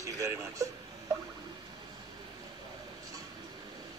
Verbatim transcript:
Thank you very much.